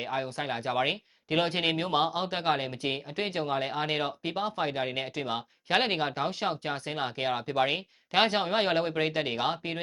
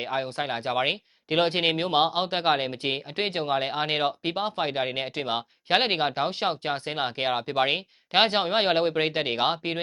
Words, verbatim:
အာယုံဆိုင်လာကြပါတယ်ဒီလိုအခြေအနေမျိုးမှာအောက်တက်ကလည်းမကြေအတွေ့အကြုံကလည်းအားနေတော့ People Fighter တွေနဲ့အတွင်းမှာရလက်တွေကတောက်လျှောက်ကျဆင်းလာခဲ့ရတာဖြစ်ပါတယ်ဒါကြောင့်မြန်မာရွာလဲဝေးပရိသတ်တွေကပြည်